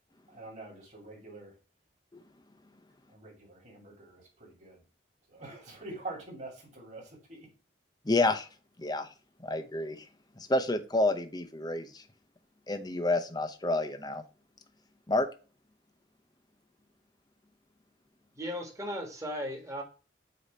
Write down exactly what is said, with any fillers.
I don't know, just a regular, a regular hamburger is pretty good. So it's pretty hard to mess with the recipe. Yeah, yeah, I agree. Especially with the quality beef we raise in the U S and Australia now. Mark? Yeah, I was going to say, uh,